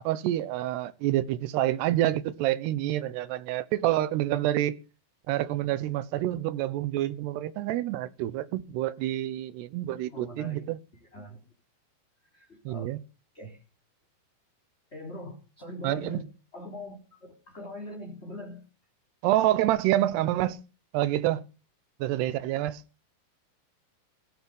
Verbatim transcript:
apa sih uh, ide bisnis lain aja gitu selain ini rencananya. Tapi kalau dengar dari uh, rekomendasi Mas tadi untuk gabung join ke pemerintah kayaknya menarik juga tuh buat di ini buat diikutin oh, gitu. Ya. Iya. Oke. Okay. Eh bro, sorry banget. Aku mau ke toilet nih, kebetulan. Oh oke okay, Mas, ya Mas, aman Mas. Kalau gitu, udah selesai saja Mas.